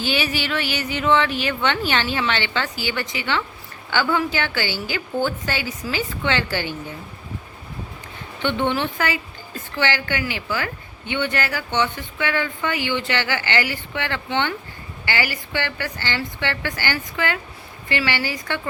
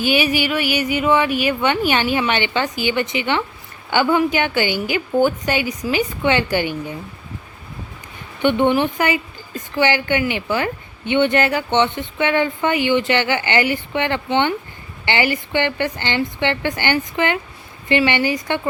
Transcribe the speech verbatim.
ये ज़ीरो, ये ज़ीरो और ये वन, यानी हमारे पास ये बचेगा। अब हम क्या करेंगे, बोथ साइड इसमें स्क्वायर करेंगे। तो दोनों साइड स्क्वायर करने पर ये हो जाएगा कॉस स्क्वायर अल्फ़ा, ये हो जाएगा L square upon L square plus M square plus N square. फिर मैंने इसका